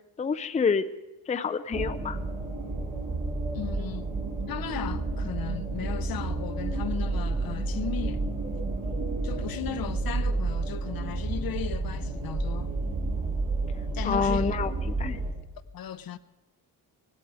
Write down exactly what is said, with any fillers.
都是最好的朋友吗？嗯，他们俩可能没有像我跟他们那么呃亲密，就不是那种三个朋友，就可能还是一对一的关系比较多，但都是哦，有那我明白。朋友圈。